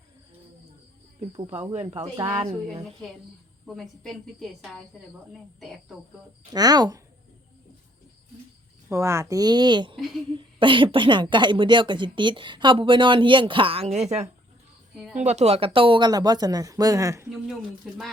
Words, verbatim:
เป็นผู้เผาเฮือนเผาซ่านนะบ่แม่นสิเป็นคือเจทรายซะได้บ่แน่แตกตกโลดอ้าวบ่ว่าติไปไปหนังไก่มื้อเดียวก็สิติดเฮาบ่ไปนอนเฮียงข้างเด้ซะมึงบ่ถั่วกระโตกันล่ะบ่ซั่นน่ะเบิ่งหายุ่มๆขึ้นมา